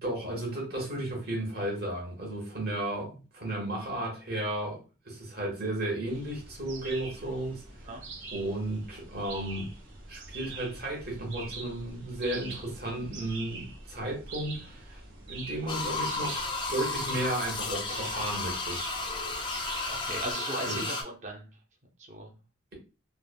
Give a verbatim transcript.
Doch, also d das würde ich auf jeden Fall sagen. Also, von der von der Machart her ist es halt sehr, sehr ähnlich zu Game of Thrones Ja. und, ähm, spielt halt zeitlich noch mal zu 'nem sehr interessanten Zeitpunkt, in dem man, glaube ich, noch deutlich mehr einfach auch erfahren möchte. Okay, also so als Hintergrund dann so.